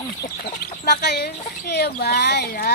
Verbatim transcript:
Makalisi ba?